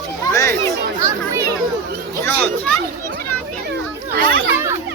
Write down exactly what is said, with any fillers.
Plate. Yacht.